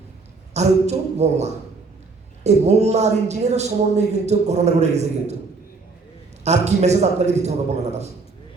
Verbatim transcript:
আর হচ্ছে মোল্লা। এই মোল্লা আর ইঞ্জিনিয়ারের সমন্বয়ে কিন্তু ঘটনা ঘটে গেছে। কিন্তু আর কি মেসেজ আপনাকে দিতে হবে বলেন আবার?